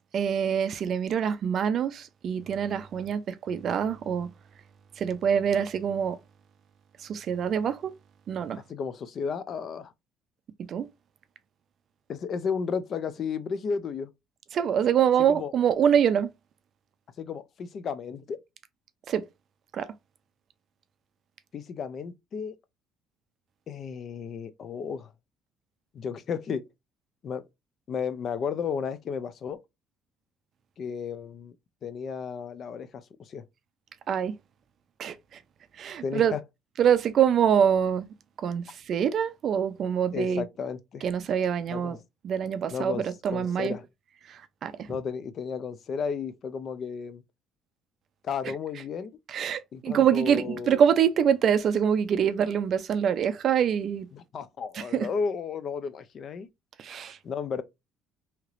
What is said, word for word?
Eh, si le miro las manos y tiene las uñas descuidadas o se le puede ver así como suciedad debajo, no, no. Así como sociedad, ah, ¿Y tú? ese, ese es un red flag así brígido tuyo. Sí, po, así como Así vamos como, como uno y uno. así como físicamente, Sí, claro. físicamente, eh, oh, yo creo que me, me, me acuerdo una vez que me pasó que mm, tenía la oreja sucia. Ay. Pero, Tenía, pero así como con cera o como de exactamente, que no se había no con, bañado del año no pasado, con, pero estamos con en mayo. cera. Ah, ya. No, teni- y tenía con cera y fue como que estaba todo muy bien. Y Y como que querí- pero cuando... ¿cómo te diste cuenta de eso? Así como que querías darle un beso en la oreja y... No, no, no te imaginas ahí. No, en verdad.